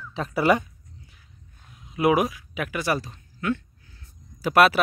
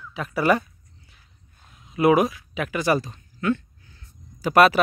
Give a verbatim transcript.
ट्रॅक्टरला लोडवर ट्रॅक्टर चालतो. तर पाहत